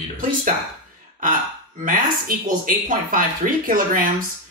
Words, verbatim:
Please stop. Uh, mass equals eight point five three kilograms.